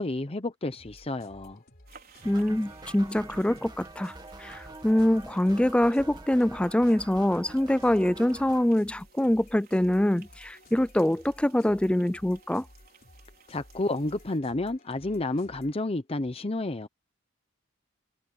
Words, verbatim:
서서히 회복될 수 있어요. 음, 진짜 그럴 것 같아. 음, 관계가 회복되는 과정에서 상대가 예전 상황을 자꾸 언급할 때는 이럴 때 어떻게 받아들이면 좋을까? 자꾸 언급한다면 아직 남은 감정이 있다는 신호예요.